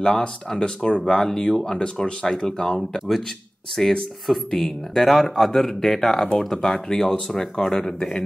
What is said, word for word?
last underscore value underscore cycle count, which says fifteen. There are other data about the battery also recorded at the end